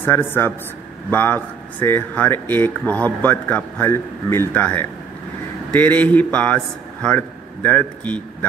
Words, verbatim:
सरसब्ज बाग से हर एक मोहब्बत का फल मिलता है। तेरे ही पास हर दर्द की